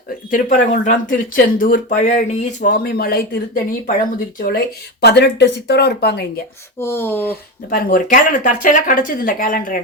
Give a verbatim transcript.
திருப்பரங்குன்றம், திருச்செந்தூர், பழனி, சுவாமிமலை, திருத்தணி, பழமுதிர்ச்சோலை, பதினெட்டு சித்தரும் இருப்பாங்க இங்கே. ஓ, இந்த பாருங்க, ஒரு கேலண்டர் தற்செயலாக கிடச்சிது இந்த கேலண்டர்.